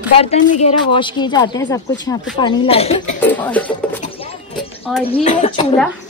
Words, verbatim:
बर्तन वगैरह वॉश किए जाते हैं, सब कुछ यहाँ पे पानी लाके। और और ये है चूल्हा,